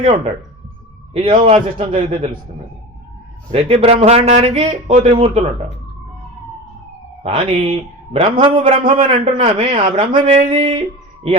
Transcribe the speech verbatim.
ఉంటాడు. ఈ యోగా సిస్టమ్ జరిగితే తెలుస్తున్నది. ప్రతి బ్రహ్మాండానికి ఓ త్రిమూర్తులు ఉంటారు. కానీ బ్రహ్మము బ్రహ్మం అని అంటున్నామే, ఆ బ్రహ్మమేది? ఈ